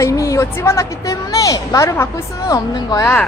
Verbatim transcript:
이미 이거 찍어놨기 때문에 말을 바꿀 수는 없는 거야.